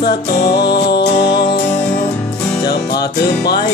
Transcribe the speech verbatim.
ซะก่อนจะพาเธอไป